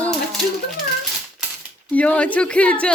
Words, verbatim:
Açıldı mı? Ya çok heyecanlı.